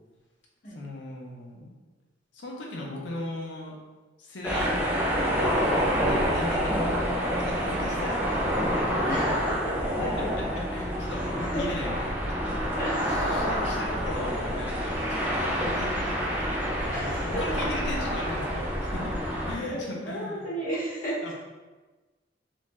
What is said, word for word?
その、その時の僕の世代の年齢の解説していいですか？ちょっと聞いててください。知ってることは多くないですけど、これ聞いてる店長いるんですか？ちょっと、本当にあ、